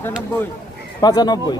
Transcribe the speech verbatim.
পঁচানব্বই